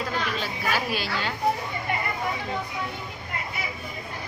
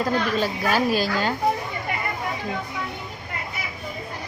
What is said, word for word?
Kita lebih elegan kayaknya.